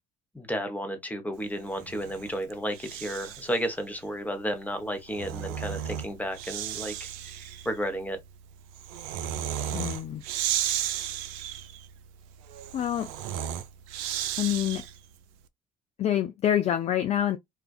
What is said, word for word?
dad wanted to, but we didn't want to, and then we don't even like it here. So I guess I'm just worried about them not liking it and then kind of thinking back and like regretting it. Mm. Well, I mean, they they're young right now, and